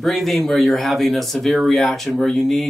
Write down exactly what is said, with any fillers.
breathing where you're having a severe reaction where you need